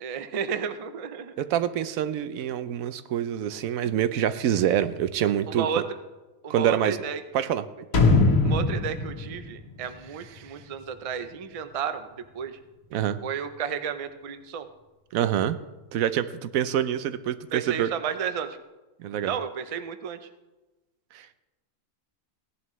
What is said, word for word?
É. Eu tava pensando em algumas coisas assim, mas meio que já fizeram. Eu tinha muito. Uma outra, uma Quando era outra mais. ideia, Pode falar. uma outra ideia que eu tive, é muitos, muitos anos atrás, e inventaram depois, Aham. foi o carregamento por indução. Aham. Tu já tinha. Tu pensou nisso e depois tu Pensei percebeu. isso há mais de dez anos. É Não, legal. eu pensei muito antes.